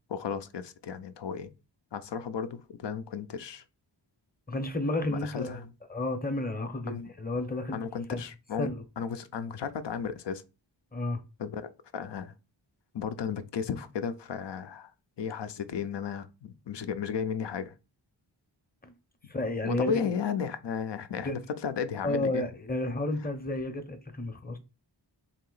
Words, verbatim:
وخلاص خلصت يعني اللي هو ايه. انا الصراحة برضو لا ما كنتش ما كانش في دماغك ما ان انت دخلت. اه تعمل علاقه انا جنسيه لو انت داخل أنا ما تتسلى كنتش ما هو- تتسلى؟ انا كنتش انا ما كنتش عارف اتعامل اساسا. اه. خد بالك، فانا برضه انا بتكسف وكده، فهي حست ايه ان انا مش جاي مش جاي مني حاجة. فيعني هي وطبيعي جت يعني احنا احنا احنا في جت- تالتة اعدادي هعمل لك اه ايه. يعني الحوار انت ازاي هي جت قالت لك ان خلاص؟